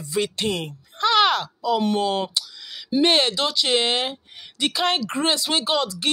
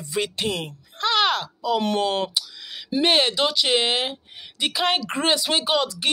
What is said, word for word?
everything. Ha! Omo, May Edochie, the kind grace wey God give